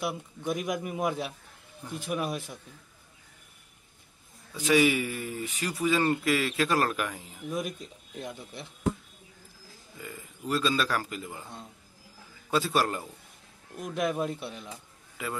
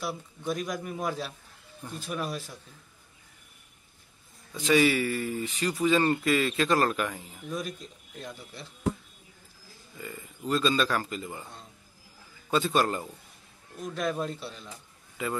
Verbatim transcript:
तो हम गरीब आदमी मर जा किछो ना हो सके। अच्छा शिव पूजन के केकर लड़का है लोरी के यादव के वे गंदा काम कैले बड़ा। हाँ। कथी करला वो ड्राइवरी करेला।